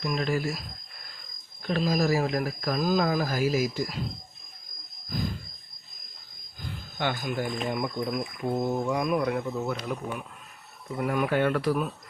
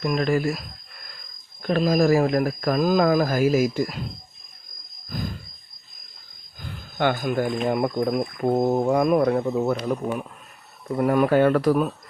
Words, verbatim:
ഇതിൻ്റെ ഇടയിൽ കിടന്നാലറിയാൻ പറ്റില്ല. എൻ്റെ കണ്ണാണ് ഹൈലൈറ്റ്. ആ എന്തായാലും നമുക്ക് ഇവിടെ നിന്ന് പോവാമെന്ന് പറഞ്ഞപ്പോൾ ഒരാൾ പോകണം. അപ്പോൾ പിന്നെ നമുക്ക് അയാളുടെ അടുത്തുനിന്ന്